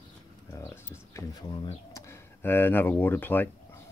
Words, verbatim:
Oh, it's just a pinfall on that. Uh, another water plate.